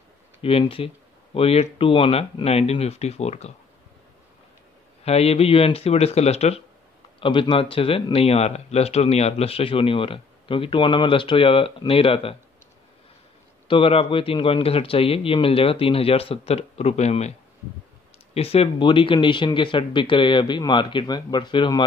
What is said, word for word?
UNC, और ये to one है नाइनटीन फिफ्टी फोर का है। ये भी यूएनसी बट इसका लस्टर अब इतना अच्छे से नहीं आ रहा है, लस्टर नहीं आ रहा, लस्टर शो नहीं हो रहा है क्योंकि टू वन में लस्टर ज़्यादा नहीं रहता है। तो अगर आपको ये तीन कॉइन का सेट चाहिए, ये मिल जाएगा तीन हज़ार सत्तर रुपये में। इससे बुरी कंडीशन के सेट बिक रहे हैं अभी मार्केट में, बट फिर हमारे